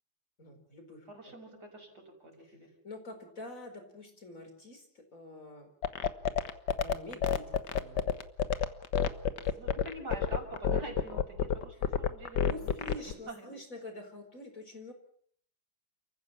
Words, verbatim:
Ну, любых. Хорошая музыка- это что такое для тебя? Но когда, допустим, артист, а, он умеет петь, к примеру. Ну, ты понимаешь, да, он попадает в ноты, нет? Потому что на самом деле Ну, многие не слышно, знают. слышно, когда халтурит очень мно